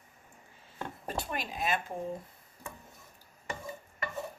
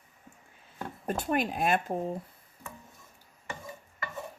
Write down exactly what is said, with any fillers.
Between apple